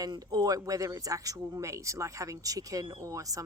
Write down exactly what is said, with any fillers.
and or whether it's actual meat, like having chicken or some